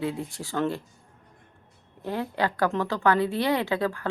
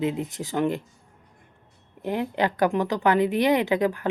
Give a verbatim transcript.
দিয়ে দিচ্ছি সঙ্গে এক কাপ মতো পানি দিয়ে এটাকে ভালো